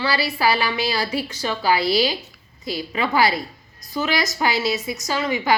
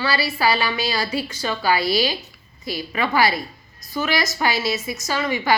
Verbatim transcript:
हमारी शाला में अधीक्षक आए थे। प्रभारी सुरेश भाई ने शिक्षण विभाग